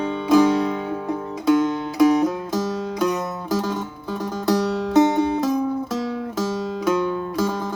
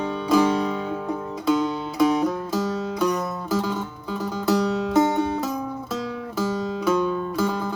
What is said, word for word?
(no speech)